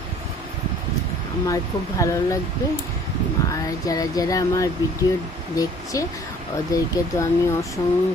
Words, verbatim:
আমার খুব ভালো লাগবে। আর যারা যারা আমার ভিডিও দেখছে ওদেরকে তো আমি অসংখ্য